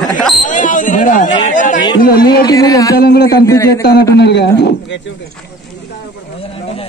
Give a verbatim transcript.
నీ కూడా కంప్లీట్ చేస్తానంటున్నారుగా.